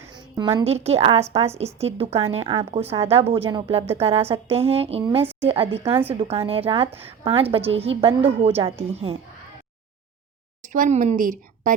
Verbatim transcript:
मंदिर के आसपास स्थित दुकानें आपको सादा भोजन उपलब्ध करा सकते हैं। इनमें से अधिकांश दुकानें रात पाँच बजे ही बंद हो जाती हैं। मंदिर